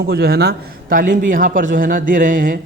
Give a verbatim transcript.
को जो है ना तालीम भी यहाँ पर जो है ना दे रहे हैं।